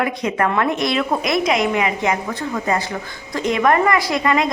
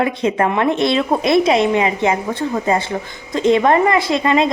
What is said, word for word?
খেতাম, মানে এইরকম এই টাইমে আর কি এক বছর হতে আসলো। তো এবার না সেখানে